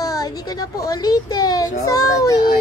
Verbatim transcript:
Hindi ko na po ulitin. Sorry.